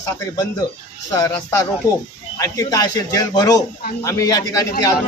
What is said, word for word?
साखळी बंद, रस्ता रोको, आणखी काय असेल जेल भरो, आम्ही या ठिकाणी